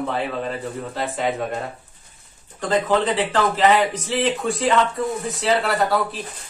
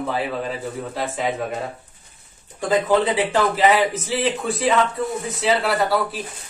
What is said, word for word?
Y वगैरह जो भी होता है साइज वगैरह। तो मैं खोल के देखता हूँ क्या है, इसलिए ये खुशी आपको भी शेयर करना चाहता हूँ कि